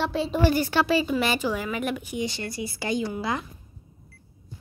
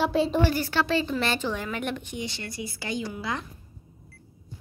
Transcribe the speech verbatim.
का पेट हो जिसका पेट मैच हो है, मतलब ये शेष इसका ही होगा।